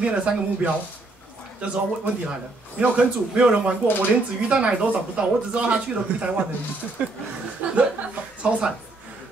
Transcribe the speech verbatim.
面的三个目标，这时候问问题来了，没有坑主，没有人玩过，我连子瑜在哪里都找不到，我只知道他去了 V 台湾的意思，超惨。